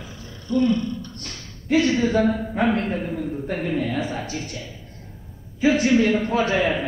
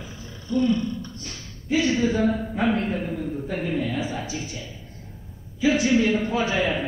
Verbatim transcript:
तुम किसी तरह ना हम भी करने में तो तंग नहीं है साची है क्यों चीज़ में तो पहुंच जाया